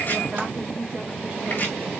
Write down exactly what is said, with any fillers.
(no speech)